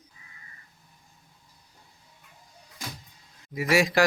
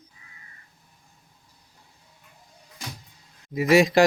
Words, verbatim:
दिदे इसका